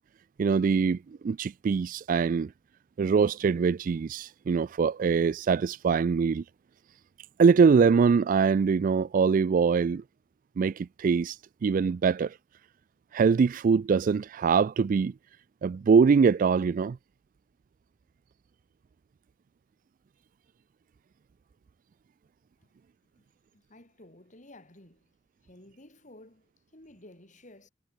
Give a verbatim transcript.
you know, the chickpeas and roasted veggies, you know, for a satisfying meal. A little lemon and, you know, olive oil make it taste even better. Healthy food doesn't have to be uh, boring at all, you know. I totally agree. Healthy food can be delicious